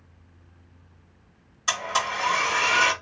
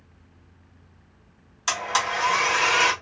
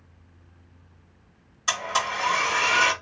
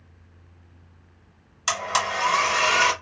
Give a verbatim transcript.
(no speech)